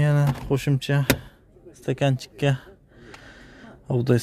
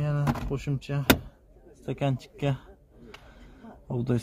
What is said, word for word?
yana qo'shimcha stakanchikka